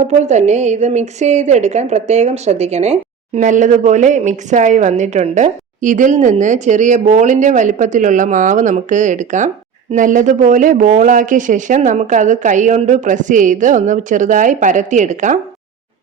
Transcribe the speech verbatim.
അപ്പോൾ തന്നെ ഇത് മിക്സ് ചെയ്തെടുക്കാൻ പ്രത്യേകം ശ്രദ്ധിക്കണേ. നല്ലതുപോലെ മിക്സായി വന്നിട്ടുണ്ട്. ഇതിൽ നിന്ന് ചെറിയ ബോളിൻ്റെ വലിപ്പത്തിലുള്ള മാവ് നമുക്ക് എടുക്കാം. നല്ലതുപോലെ ബോളാക്കിയ ശേഷം നമുക്കത് കൈ കൊണ്ട് പ്രസ് ചെയ്ത് ഒന്ന് ചെറുതായി പരത്തിയെടുക്കാം.